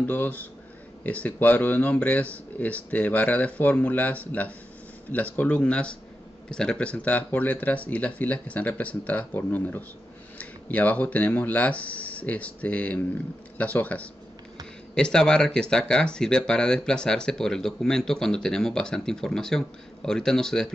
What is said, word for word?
dos, este cuadro de nombres, este barra de fórmulas, la, las columnas que están representadas por letras y las filas que están representadas por números. Y abajo tenemos las, este, las hojas. Esta barra que está acá sirve para desplazarse por el documento cuando tenemos bastante información. Ahorita no se desplaza.